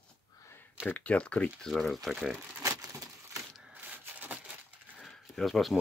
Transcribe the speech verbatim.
Как тебя открыть-то, зараза такая? Сейчас посмотрим.